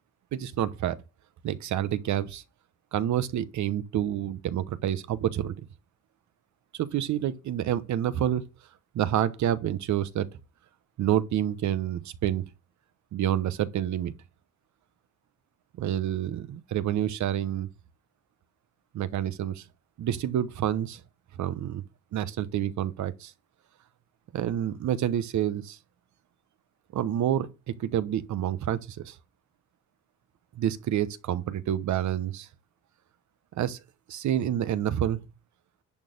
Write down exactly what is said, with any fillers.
which is not fair. Like salary caps conversely aim to democratize opportunity. So if you see like in the M- N F L, the hard cap ensures that no team can spend beyond a certain limit, while revenue sharing mechanisms distribute funds from national T V contracts and merchandise sales or more equitably among franchises. This creates competitive balance as seen in the N F L.